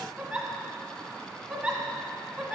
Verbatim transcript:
(no speech)